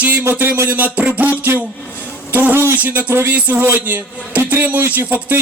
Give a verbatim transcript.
отримання надприбутків, торгуючи на крові сьогодні, підтримуючи фактично